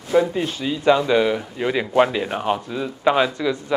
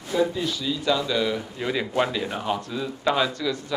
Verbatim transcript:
跟第十一章的有点关联了哈，只是当然这个是在